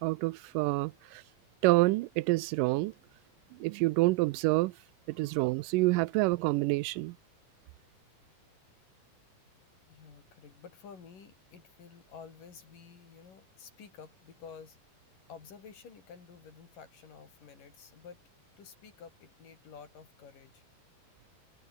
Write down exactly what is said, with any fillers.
out of uh, turn, it is wrong. If you don't observe, it is wrong. So you have to have a combination. Yeah, correct. But for me, it will always be, you know, speak up, because observation you can do within fraction of minutes, but to speak up, it need lot of courage.